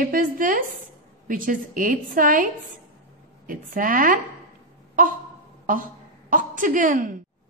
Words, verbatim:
shape is this, which is eight sides? It's an oh, oh, octagon.